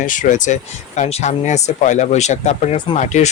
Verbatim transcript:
রয়েছে, কারণ সামনে আছে পয়লা বৈশাখ। তারপরে এরকম মাটির